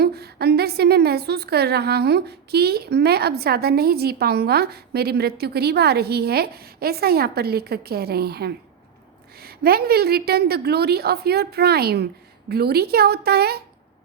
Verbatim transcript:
अंदर से मैं महसूस कर रहा हूँ कि मैं अब ज़्यादा नहीं जी पाऊँगा, मेरी मृत्यु करीब आ रही है, ऐसा यहाँ पर लेखक कह रहे हैं। When will return the glory of your prime? Glory क्या होता है?